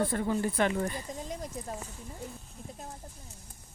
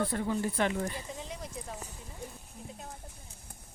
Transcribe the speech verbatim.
घसरगुंडी चालू आहे.